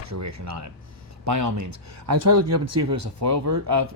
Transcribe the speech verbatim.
situation on it. By all means. I tried looking up and see if it was a foil ver- of